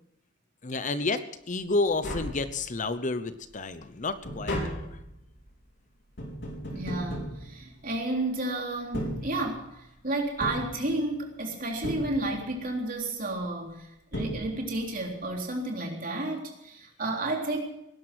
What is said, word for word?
Yeah, and yet ego often gets louder with time, not quieter. Yeah, and um, yeah, like I think, especially when life becomes this uh, re- repetitive or something like that, uh, I think